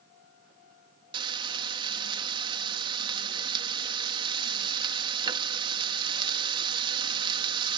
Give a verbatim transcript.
(no speech)